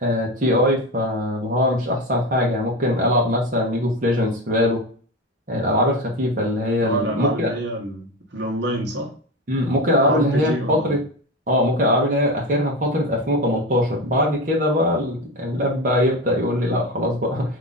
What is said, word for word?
تي اي، فهو مش احسن حاجه. ممكن العب مثلا ليج اوف ليجندز في باله، الالعاب الخفيفه اللي هي اه ال- الالعاب اللي ممكن. هي ال- الاونلاين صح. مم، ممكن الالعاب ار اللي بي هي جي في اه. فتره. اه ممكن الالعاب اللي هي اخرها فتره ألفين وتمنتاشر، بعد كده بقى اللاب بقى يبدا يقول لي لا خلاص بقى